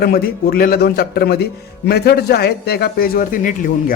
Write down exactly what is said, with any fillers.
मध्ये उरलेल्या दोन चॅप्टरमध्ये मेथड ज्या आहेत त्या एका पेजवरती नीट लिहून घ्या.